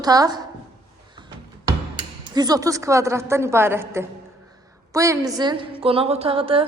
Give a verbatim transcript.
Otaq yüz otuz kvadratdan ibarətdir. Bu evimizin qonaq otağıdır.